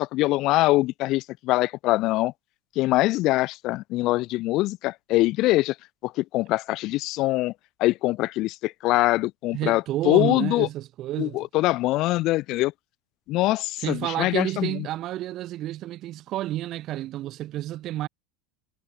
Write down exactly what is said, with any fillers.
toca violão lá, o guitarrista que vai lá e comprar, não. Quem mais gasta em loja de música é a igreja, porque compra as caixas de som, aí compra aqueles teclados, compra Retorno, todo, né? Essas coisas. toda a banda, entendeu? Nossa, Sem falar que eles têm, a maioria das igrejas também tem escolinha, né, cara? Então você precisa ter mais